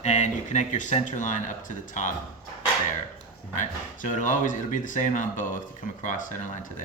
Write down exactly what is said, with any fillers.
and you connect your center line up to the top there. Right? So it'll always, it'll be the same on both. You come across center line to there.